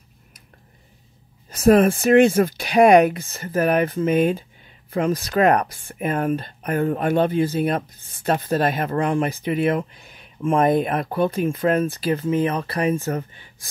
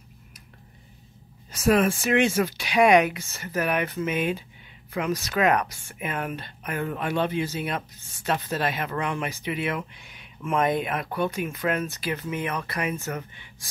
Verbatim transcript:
It's a series of tags that I've made from scraps, and I, I love using up stuff that I have around my studio. My uh, quilting friends give me all kinds of